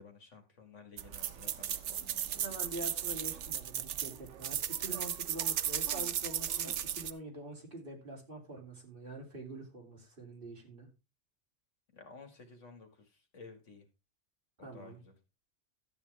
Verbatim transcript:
Ben Şampiyonlar Ligi'ne hemen diğer tura geçtim. iki bin on sekiz on dokuz ev sahibi formasında, iki bin on yedi on sekiz deplasman formasında, yani Feguli forması senin değişinde. Ya on sekiz on dokuz ev diyeyim. O tamam. Daha güzel.